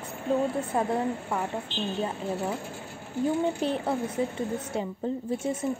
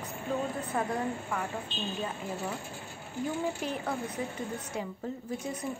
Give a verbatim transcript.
Explore the southern part of India ever, you may pay a visit to this temple, which is in